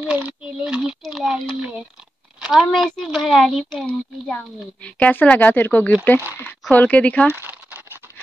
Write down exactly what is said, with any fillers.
के लिए गिफ्ट लाई है और मैं इसे भरारी पहन के जाऊंगी। कैसा लगा तेरे को गिफ्ट? खोल के दिखा।